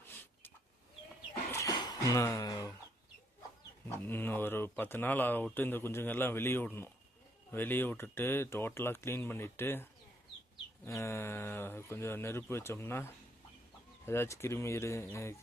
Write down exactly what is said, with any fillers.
ஒரு பத்து நாள் ஆக விட்டு இந்த குஞ்சுங்கள்லாம் வெளியே விடணும். வெளியே விட்டுட்டு டோட்டலாக க்ளீன் பண்ணிவிட்டு கொஞ்சம் நெருப்பு வச்சோம்னா ஏதாச்சும் கிருமி இரு